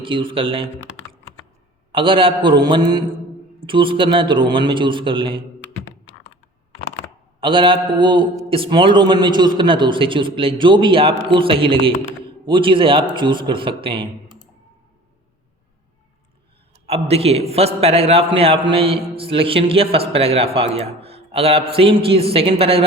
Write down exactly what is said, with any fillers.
Choose कर लें। अगर आपको रोमन चूज़ करना है तो रोमन में चूज़ कर लें। अगर आपको स्मॉल रोमन में चूज़ करना है तो उसे चूज़ कर लें। जो भी आपको सही लगे वो चीज़ें आप चूज़ कर सकते हैं। अब देखिए फर्स्ट पैराग्राफ में आपने सिलेक्शन किया, फर्स्ट पैराग्राफ आ गया। अगर आप सेम चीज़ सेकंड पैराग्राफ